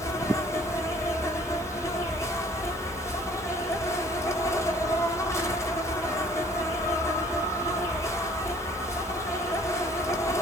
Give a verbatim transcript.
(no speech)